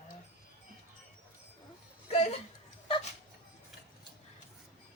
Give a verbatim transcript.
काय